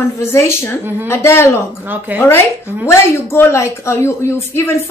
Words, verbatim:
conversation, mm-hmm. a dialogue. Okay. All right. Mm-hmm. Where you go like uh, you you even